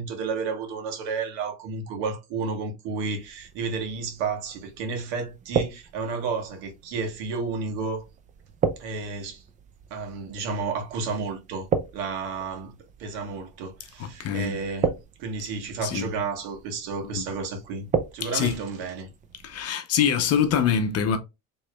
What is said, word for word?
dell'avere avuto una sorella o comunque qualcuno con cui dividere gli spazi, perché in effetti è una cosa che chi è figlio unico eh, s- ehm, diciamo accusa molto, la pesa molto. Ok. E quindi sì, ci faccio Sì. caso questo- questa cosa qui. Sì. Sicuramente è un bene. Sì, assolutamente. Gua-